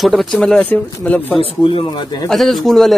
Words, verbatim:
छोटे बच्चे मतलब ऐसे मतलब स्कूल में मंगाते हैं। अच्छा, तो स्कूल वाले